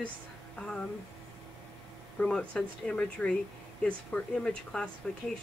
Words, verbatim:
This um, remote sensed imagery is for image classification.